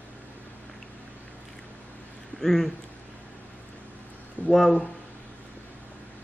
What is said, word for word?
Mm. Wow.